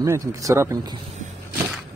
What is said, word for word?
Мятинки, царапинки.